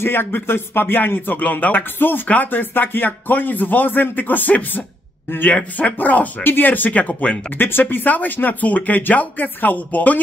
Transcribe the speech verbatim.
jakby ktoś z Pabianic oglądał. Taksówka to jest taki jak koń z wozem, tylko szybsze. Nie przeproszę. I wierszyk jako puenta. Gdy przepisałeś na córkę działkę z chałupą, to nie